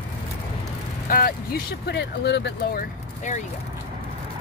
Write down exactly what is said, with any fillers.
Uh, you should put it a little bit lower. There you go.